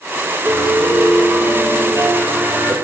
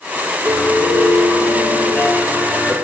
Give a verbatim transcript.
(no speech)